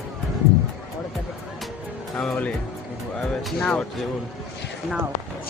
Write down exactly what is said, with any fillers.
આમાં ઓલી આવે છે બોટ જેવું નાવ